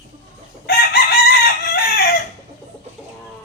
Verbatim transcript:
(no speech)